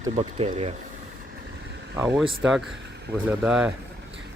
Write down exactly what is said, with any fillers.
бактерія. А ось так виглядає